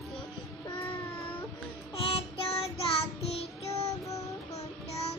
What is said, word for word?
Eto daki tubuh